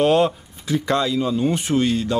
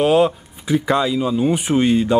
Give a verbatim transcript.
Só clicar aí no anúncio e dar